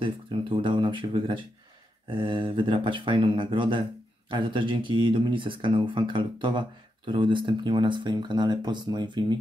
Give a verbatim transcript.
w którym to udało nam się wygrać, wydrapać fajną nagrodę, ale to też dzięki Dominice z kanału Fanka Lottowa, która udostępniła na swoim kanale post z moim filmikiem.